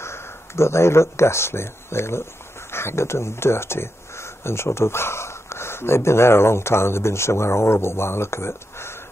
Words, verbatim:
but they look ghastly. They look haggard and dirty, and sort of, they've been there a long time, they've been somewhere horrible by the look of it.